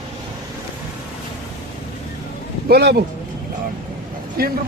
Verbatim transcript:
बोला भाऊ तीन